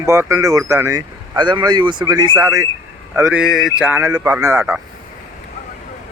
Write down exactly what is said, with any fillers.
Important കൊടുത്താണ്. അത് നമ്മൾ യൂസുഫ് അലി സാറ് അവർ ചാനലിൽ പറഞ്ഞതാട്ടോ.